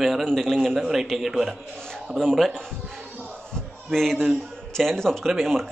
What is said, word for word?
വേറെ എന്തെങ്കിലും ഇങ്ങനെ വെറൈറ്റി ഒക്കെ ആയിട്ട് വരാം. അപ്പോൾ നമ്മുടെ ഇത് ചാനൽ സബ്സ്ക്രൈബ് ചെയ്യാൻ മറക്കരുത്.